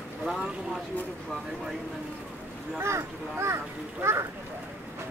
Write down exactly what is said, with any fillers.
Kailangan ko mga siguro bahay-bahay ng